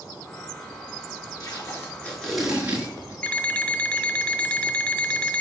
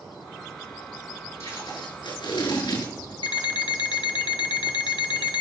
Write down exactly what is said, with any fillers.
(no speech)